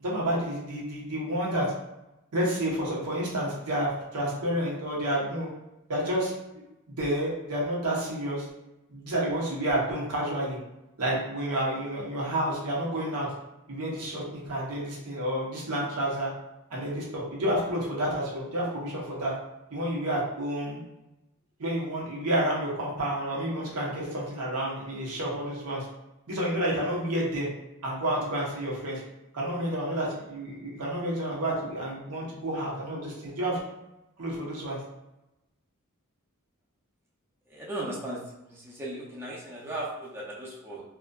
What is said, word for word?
I'm talking about the the the, the one that, let's say for so- for instance, they are transparent, or they are, no, they are just there. They are not that serious. These are the ones you wear at home casually, like when you are in your, in your house. You are not going out. You wear this short knicker and then this thing, or this long trouser and then this top. You do have clothes for that as well. You have provision for that. The one you wear at home, when you want you wear around your compound, or maybe you want to go and get something around in a shop, all those ones. This one, you know that you cannot wear them and go out to go and see your friends. You cannot wear them and know that you, you cannot wear them and go out to- and you want to go out and all those things. Do you have clothes for those ones? I don't understand sincerely. Okay, now you saying I don't have clothes that are just for